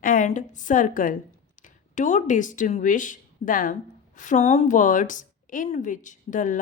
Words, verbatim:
and circle to distinguish them from words in which the